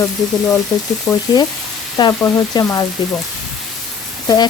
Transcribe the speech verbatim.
সবজিগুলো অল্প একটু কষিয়ে তারপর হচ্ছে মাছ দিব। তো